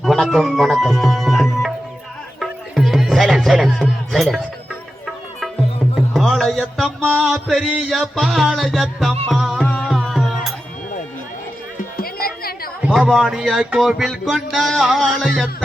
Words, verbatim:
வணக்கம் வணக்கம். Silence silence silence. Palayathamma பெரிய பாளையத்தம்மா பவானிய கோவில் கொண்ட ஆலயத்தம்மா